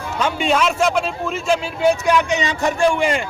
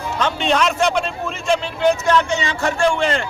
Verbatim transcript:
हम बिहार से अपनी पूरी जमीन बेच के आके यहाँ खरीदे हुए हैं।